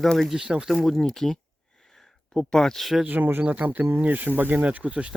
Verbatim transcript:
dalej gdzieś tam w te młodniki popatrzeć, że może na tamtym mniejszym bagieneczku coś tam